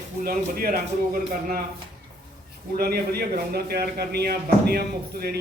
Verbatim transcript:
ਸਕੂਲਾਂ ਨੂੰ ਵਧੀਆ ਰੰਗ ਰੋਗਨ ਕਰਨਾ, ਸਕੂਲਾਂ ਦੀਆਂ ਵਧੀਆ ਗਰਾਊਂਡਾਂ ਤਿਆਰ ਕਰਨੀਆਂ, ਵਰਦੀਆਂ ਮੁਫਤ ਦੇਣੀ।